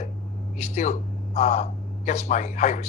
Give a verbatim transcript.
he still uh, gets my high respect.